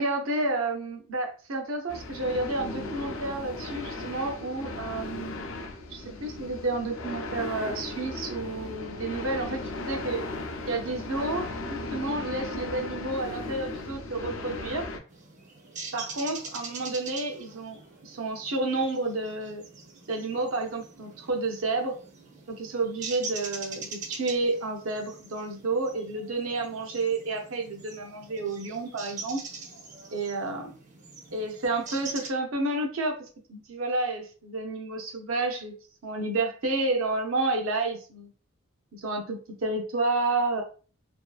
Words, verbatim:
regardé, hem, bah, c'est intéressant parce que j'ai regardé un documentaire là-dessus justement où, hem, je sais plus si c'était un documentaire, heu, suisse ou des nouvelles en fait qui disait qu'il y a des zoos qui justement laissent les animaux à l'intérieur du zoo se reproduire. Par contre, à un moment donné, ils ont ils sont en surnombre de d'animaux, par exemple, ils ont trop de zèbres, donc ils sont obligés de de tuer un zèbre dans le zoo et de le donner à manger et après ils le donnent à manger aux lions, par exemple. Et, euh, et c'est un peu, ça fait un peu mal au cœur parce que tu te dis, voilà, il y a ces animaux sauvages qui sont en liberté et normalement, et là, ils, sont, ils ont un tout petit territoire.